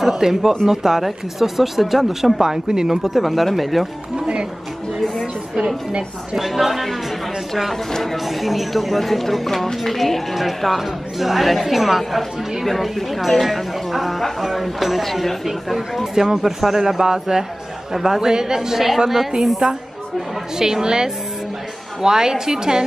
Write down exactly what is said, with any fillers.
Nel frattempo notare che sto sorseggiando champagne, quindi non poteva andare meglio. Eh, è già finito quasi il trucco occhi, in realtà lunghetti, ma dobbiamo applicare ancora appunto le ciglia finte. Stiamo per fare la base, la base fondotinta Shameless Y duecento